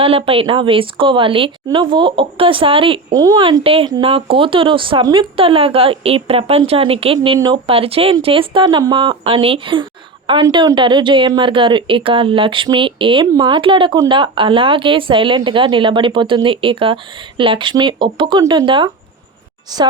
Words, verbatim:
పైన వేసుకోవాలి. నువ్వు ఒక్కసారి ఊ అంటే నా కూతురు సంయుక్తలాగా ఈ ప్రపంచానికి నిన్ను పరిచయం చేస్తానమ్మా అని అంటూ ఉంటారు జేఎంఆర్ గారు. ఇక లక్ష్మి ఏం మాట్లాడకుండా అలాగే సైలెంట్గా నిలబడిపోతుంది. ఇక లక్ష్మి ఒప్పుకుంటుందా?